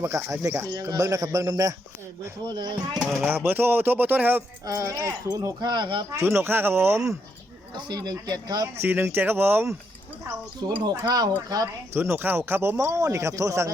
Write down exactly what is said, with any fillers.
มากะอันนี้กะเบิ้งนะครับเบิ้งน้ำเนี่ยเบอร์โทรเลยเบอร์โทรโทรเบอร์โทรครับศูนย์หกห้าครับศูนย์หกห้าครับผมสี่หนึ่งเจ็ดครับสี่หนึ่งเจ็ดครับผมศูนย์หกห้าหกครับศูนย์หกห้าหกครับผมอ๋อนี่ครับโทรสั่ง